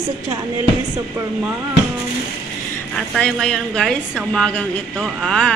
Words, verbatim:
Sa channel ni Super Mom. At tayo ngayon guys, sa umagang ito ay